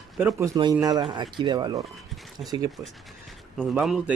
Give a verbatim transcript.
pero pues no hay nada aquí de valor, así que pues nos vamos de